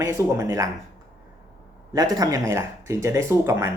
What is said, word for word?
ไม่ให้สู้กับมันในรังแล้วจะทำยังไงล่ะถึงจะได้สู้กับมัน